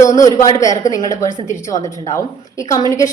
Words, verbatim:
തോന്നുന്നു ഒരുപാട് പേർക്ക് നിങ്ങളുടെ പേഴ്സൺ തിരിച്ചു വന്നിട്ടുണ്ടാവും. ഈ കമ്മ്യൂണിക്കേഷൻ